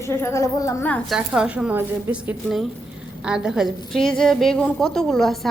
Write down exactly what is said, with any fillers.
সকালে বললাম না চা খাওয়ার সময় যে বিস্কিট নেই, আর দেখা যায় ফ্রিজে বেগুন কতগুলো আছে